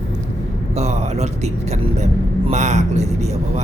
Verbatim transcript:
ก็รถติดกันแบบมากเลยทีเดียวเพราะว่า